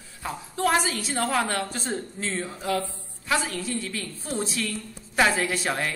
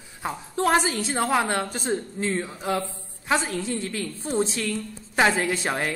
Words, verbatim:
好，如果它是隐性的话呢，就是女呃，它是隐性疾病，父亲带着一个小 a。